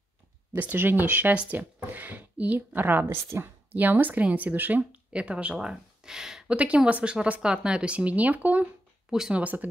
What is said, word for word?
достижения счастья и радости. Я вам искренне от всей души этого желаю. Вот таким у вас вышел расклад на эту семидневку. Пусть он у вас отыграется.